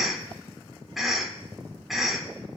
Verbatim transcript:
(no speech)